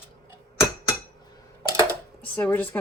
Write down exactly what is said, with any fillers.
So we're just going